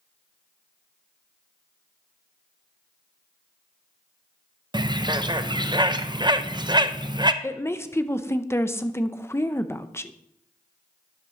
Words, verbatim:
It makes people think there's something queer about you.